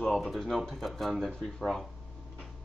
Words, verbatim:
well, but there's no pickup gun than free for all.